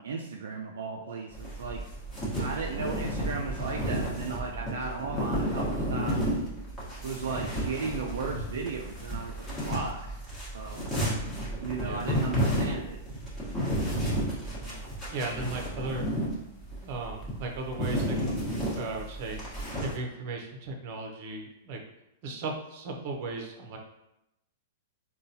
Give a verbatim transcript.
Instagram of all places. Like, I didn't know Instagram was like that, and then like I got on a couple times. It was like getting the worst videos, and I'm like, why? So, you know, I didn't understand it. Yeah, and then like other, um, like other ways, like uh, I would say, like information technology, like the sub subtle ways on like